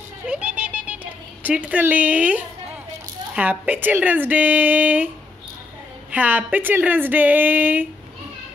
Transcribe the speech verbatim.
చిట్టి తల్లి happy children's day happy children's day